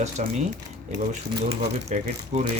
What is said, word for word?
just আমি এভাবে সুন্দরভাবে প্যাকেট করে